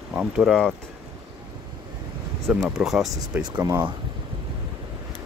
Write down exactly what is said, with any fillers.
Mám to rád. Jsem na procházce s pejskama.